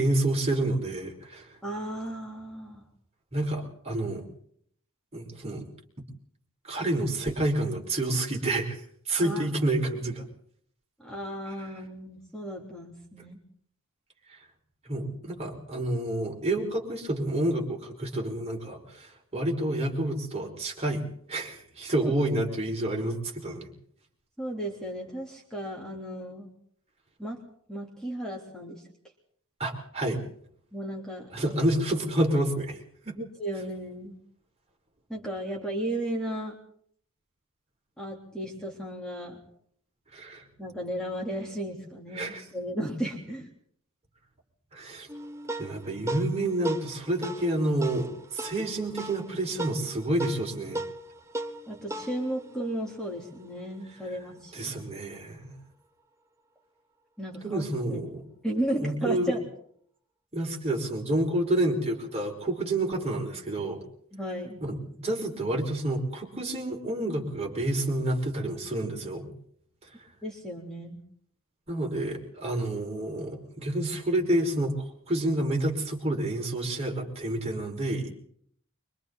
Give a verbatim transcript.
演奏してるので、あなんか、あの、うんその、彼の世界観が強すぎて、ついていけない感じが。であ、ああ、そうだったんですね。も、なんか、あの、絵を描く人でも音楽を描く人でも、なんか、割と薬物とは近い人が多いなっていう印象ありますけどね。そうですよね。確か、あの、ま、牧原さんでしたっけ？あ、はい。もうなんか、あの、あの人も捕まってますね。ですよね。なんか、やっぱ有名なアーティストさんが、なんか狙われやすいんですかね。そういうのって。でもやっぱ有名になると、それだけあの、精神的なプレッシャーもすごいでしょうしね。あと、注目もそうですね。されますし。ですよね。なんか変わっ特にその、て、なんか変わっちゃう。僕が好きだそのジョン・コルトレーンっていう方は黒人の方なんですけど、はい。まあ、ジャズって割とその黒人音楽がベースになってたりもするんですよ。ですよね。なので、あのー逆にそれでその黒人が目立つところで演奏しやがってみたいなので、